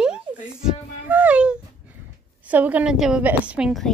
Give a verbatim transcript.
Hi. So we're going to do a bit of spring cleaning.